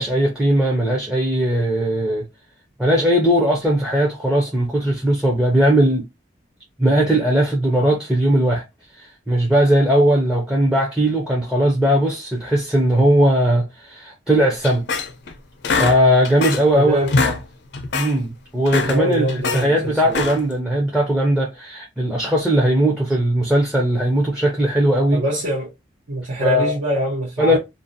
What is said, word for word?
اي قيمه، ملهاش اي ملهاش اي دور اصلا في حياته. خلاص من كتر الفلوس هو بي- بيعمل مئات الالاف الدولارات في اليوم الواحد. مش بقى زي الاول، لو كان باع كيلو كان خلاص بقى، بص تحس ان هو طلع السما. فجامد قوي قوي قوي تمام. بصراحه. مم. لا وكمان والله ده النهايات بتاعته مسلسل. جامده، النهايات بتاعته جامده. الاشخاص اللي هيموتوا في المسلسل هيموتوا بشكل حلو قوي. خلاص يا عم، ما تحرقليش بقى يا عم، فانا خلاص.